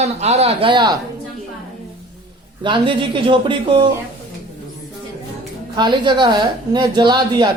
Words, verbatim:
आरा गया। गांधी जी की झोपड़ी को खाली जगह है ने जला दिया।